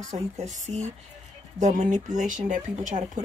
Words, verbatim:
so you can see the manipulation that people try to put